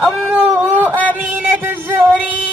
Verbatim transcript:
أمه أمينة الزهري.